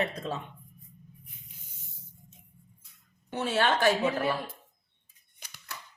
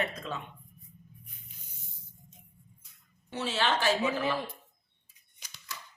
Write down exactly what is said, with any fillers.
எடுத்துக்கலாம். மூணு ஏலக்காய் போட்டுக்கலாம்.